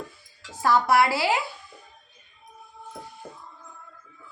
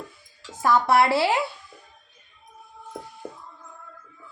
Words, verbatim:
சாப்பாடு